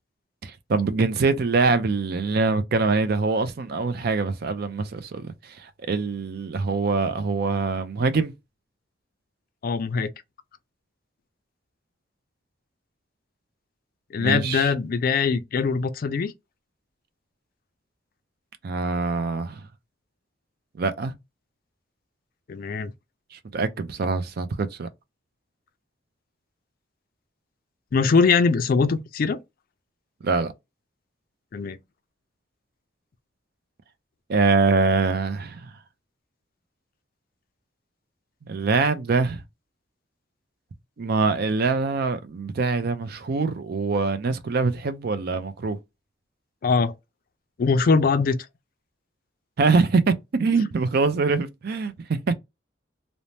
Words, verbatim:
طب جنسية اللاعب اللي أنا بتكلم عليه ده، هو أصلا أول حاجة بس قبل ما أسأل السؤال ده، ال... هو هو مهاجم؟ اه مهاجم. اللاعب ده ماشي. بداية جاله رباط صليبي. آه... لأ. تمام. مش متأكد بصراحة بس أعتقدش لأ. مشهور يعني بإصاباته الكتيرة. لا لا. تمام. آه... اللاعب ده، ما اللاعب ده بتاعي ده مشهور والناس كلها بتحبه ولا مكروه؟ اه ومشهور بعضته. يبقى خلاص عرفت.